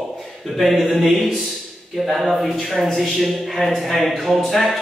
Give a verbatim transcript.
The bend of the knees, get that lovely transition hand-to-hand contact.